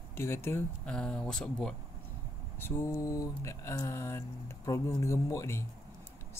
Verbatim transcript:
dia kata uh, WhatsApp bot. So uh, problem dengan bot ni,